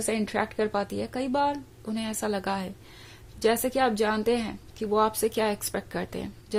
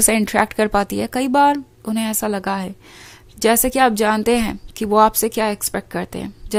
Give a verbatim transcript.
से इंटरेक्ट कर पाती है। कई बार उन्हें ऐसा लगा है जैसे कि आप जानते हैं कि वो आपसे क्या एक्सपेक्ट करते हैं।